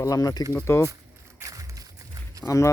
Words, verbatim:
বললাম না ঠিক মতো আমরা